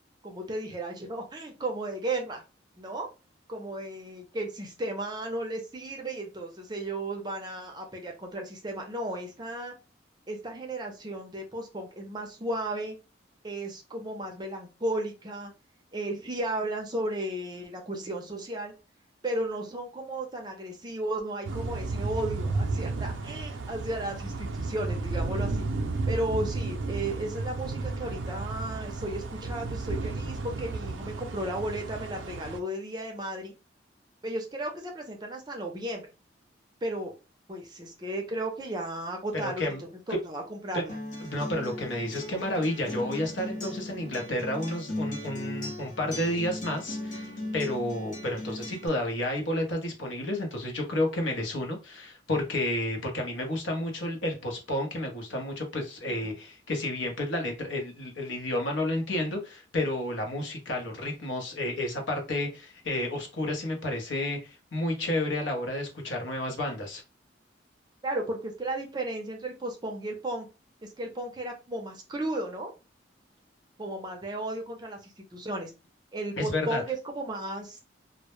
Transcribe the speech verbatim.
como te dijera yo, como de guerra, ¿no? Como de que el sistema no les sirve y entonces ellos van a, a pelear contra el sistema. No, esta, esta generación de post-punk es más suave, es como más melancólica, eh, sí hablan sobre la cuestión social, pero no son como tan agresivos, no hay como ese odio hacia, la, hacia las instituciones, digámoslo así. Pero sí, eh, esa es la música que ahorita estoy escuchando, estoy feliz porque mi hijo me compró la boleta, me la regaló de Día de Madre. Ellos creo que se presentan hasta noviembre, pero pues es que creo que ya Pero agotaron, que, entonces que- tocaba pe- comprarla. no, pero lo que me dices, qué maravilla. Yo voy a estar entonces en Inglaterra unos, un, un- un par de días más, pero, pero entonces si todavía hay boletas disponibles, entonces yo creo que me les uno, porque, porque a mí me gusta mucho el, el post-punk, que me gusta mucho, pues, eh, que si bien pues la letra, el, el idioma no lo entiendo, pero la música, los ritmos, eh, esa parte eh, oscura sí me parece muy chévere a la hora de escuchar nuevas bandas. Claro, porque es que la diferencia entre el post-punk y el punk es que el punk era como más crudo, ¿no? Como más de odio contra las instituciones. El Es post-punk verdad. es como más